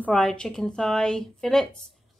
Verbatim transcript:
fried chicken thigh fillets.